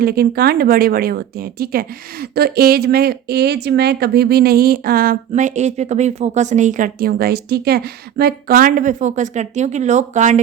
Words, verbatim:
लेकिन कांड बड़े बड़े होते हैं, ठीक है। तो एज में एज मैं कभी भी नहीं आ, मैं एज पे कभी फोकस नहीं करती हूँ गाइस, ठीक है। मैं कांड पे फोकस करती हूँ कि लोग कांड